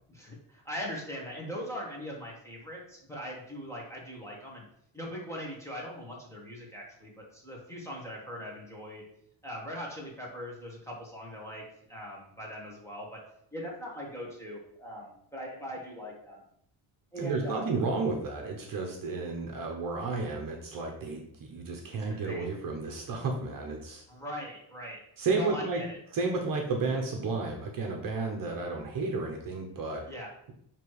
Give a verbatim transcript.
I understand that, and those aren't any of my favorites, but I do like I do like them. And you know, Blink one eighty-two, I don't know much of their music actually, but the few songs that I've heard, I've enjoyed. Uh, Red Hot Chili Peppers, there's a couple songs I like um, by them as well, but yeah, that's not my go-to, um, but I but I do like them. And There's um, nothing wrong with that. It's just in uh, where I am, it's like they you just can't get away from this stuff, man. It's right, right. same No, with I get like it. same with like the band Sublime. Again, a band that I don't hate or anything, but Yeah.